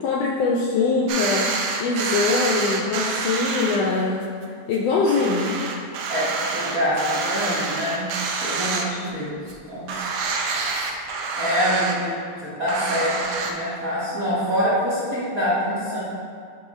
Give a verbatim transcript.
cobre consulta, exame, vacina, igualzinho. É, gasta grande, né? Pelo amor de Deus. É, você tá certo, não é fácil. Não, fora que você tem que dar atenção